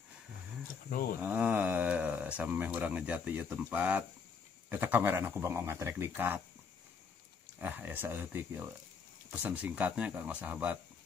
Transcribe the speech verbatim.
Oh, sampai orang ngejati ya tempat. Eta kamera aku Bang Ong ngatrek dikat. Ah, ya saeutik ya. Pesan singkatnya Kang sahabat,